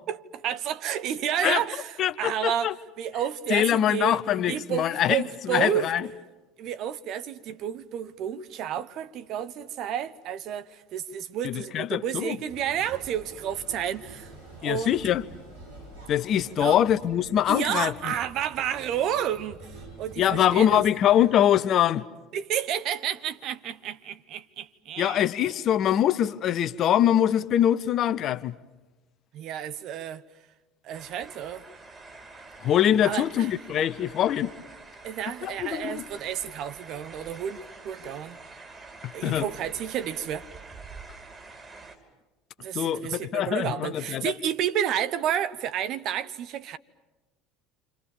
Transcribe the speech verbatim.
Also, ja, ja, aber wie oft der Zähl einmal nach beim nächsten Mal. Eins, zwei, drei. Wie oft der sich die Punkt, Punkt, Punkt schaukelt die ganze Zeit. Also, das, das muss, ja, das das, das muss irgendwie eine Anziehungskraft sein. Ja, und sicher. Das ist da, das muss man angreifen. Ja, aber warum? Und ja, warum habe ich keine Unterhosen an? Ja, es ist so, man muss es, es ist da, man muss es benutzen und angreifen. Ja, es, äh, es scheint so. Hol ihn dazu aber zum Gespräch, ich frage ihn. Ja, er, er ist gerade Essen kaufen gegangen oder holen, holen gegangen. Ich koche halt sicher nichts mehr. Das so. interessiert mich überhaupt nicht. Ich bin heute mal für einen Tag sicher kein